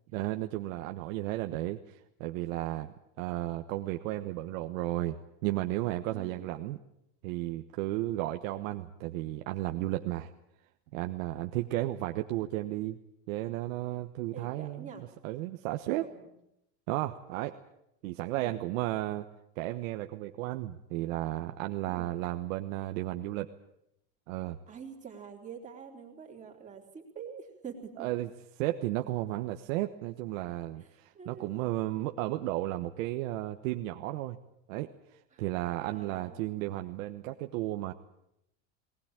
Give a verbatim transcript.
Đấy, nói chung là anh hỏi như thế là để tại vì là ờ, công việc của em thì bận rộn rồi, nhưng mà nếu mà em có thời gian rảnh thì cứ gọi cho ông anh, tại vì anh làm du lịch mà. Thì anh à, anh thiết kế một vài cái tour cho em đi để nó nó thư Ê, thái, nó, đã nhờ. nó ở xả stress, đúng không? Đấy, thì sẵn đây anh cũng ờ, kể em nghe về công việc của anh. Thì là anh là làm bên ờ, điều hành du lịch. Ờ, Ai chà, ghê ta, nếu vậy gọi là ship ấy. ờ, Sếp thì nó cũng không hẳn là sếp, nói chung là nó cũng ờ, mức ở mức độ là một cái ờ, team nhỏ thôi. Đấy, thì là anh là chuyên điều hành bên các cái tour mà